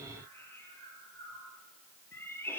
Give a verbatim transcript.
(no speech)